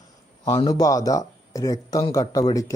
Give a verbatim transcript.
അണുബാധ, രക്തം കട്ടപിടിക്കൽ,